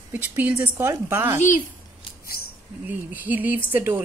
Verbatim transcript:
which peels is called bark. Leaf. Leave. He leaves the door.